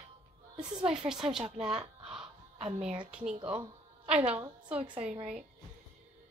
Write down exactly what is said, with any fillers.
This is my first time shopping at American Eagle. I know, so exciting, right?